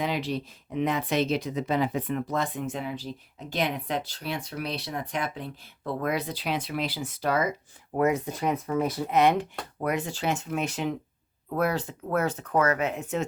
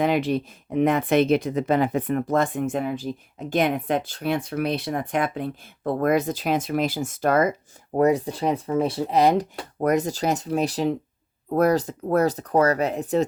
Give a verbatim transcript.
energy, and that's how you get to the benefits and the blessings energy. Again, it's that transformation that's happening. But where does the transformation start? Where does the transformation end? Where does the transformation, where's the where's the core of it? So